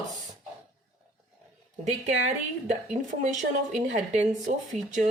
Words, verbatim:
They carry the information of inheritance of features